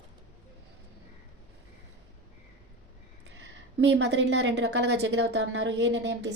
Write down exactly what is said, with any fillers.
Me mother in law రెండు రకాలుగా juggle అవుతా ఉన్నారు. ఏ నిర్ణయం